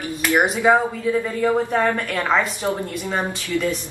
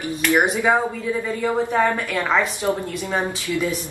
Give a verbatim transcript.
years ago we did a video with them, and I've still been using them to this